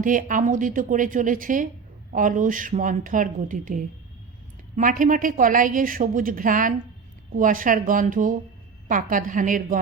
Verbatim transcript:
মধ্যে আমোদিত করে চলেছে অলস মন্থর গতিতে। মাঠে মাঠে কলাইয়ের সবুজ ঘ্রাণ, কুয়াশার গন্ধ, পাকা ধানের গন্ধ।